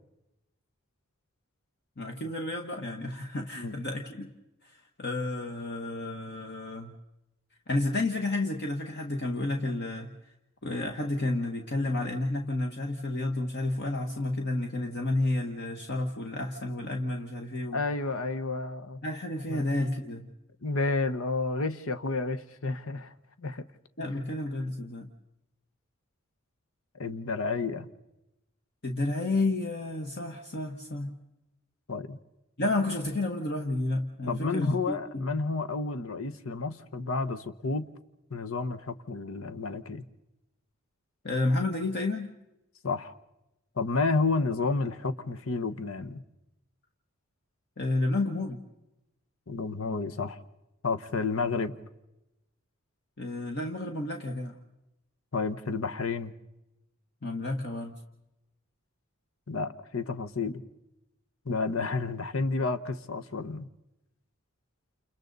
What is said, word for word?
اكيد غير الرياض بقى يعني. مم. ده اكيد. أه... انا صدقني فاكر حاجه زي كده، فاكر حد كان بيقول لك ال... حد كان بيتكلم على ان احنا كنا مش عارف في الرياض ومش عارف، وقال عاصمه كده ان كانت زمان هي الشرف والاحسن والاجمل مش عارف ايه و... ايوه ايوه. اي حاجه فيها دال كده. بال اه غش يا اخويا غش. لا بتكلم بجد صدقني. الدرعية. الدرعيه، صح صح صح. طيب. لا انا ما كنتش افتكرها برضه لوحدي دي، لا انا طب من فاكر. هو من هو أول رئيس لمصر بعد سقوط نظام الحكم الملكي؟ آه، محمد نجيب تقريبا. صح. طب ما هو نظام الحكم في لبنان؟ آه، لبنان جمهوري. جمهوري صح. طب في المغرب؟ آه، لا المغرب مملكه يا جدع. طيب في البحرين؟ مملكه برضه. لا في تفاصيل. ده ده البحرين دي بقى قصة أصلا.